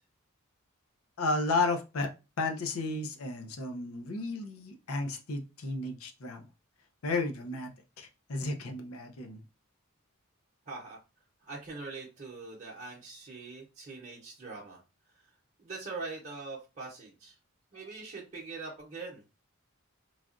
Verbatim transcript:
A lot of fa- fantasies and some really angsty teenage drama. Very dramatic, as you can imagine. Haha, I can relate to the angsty teenage drama. That's a rite of passage. Maybe you should pick it up again.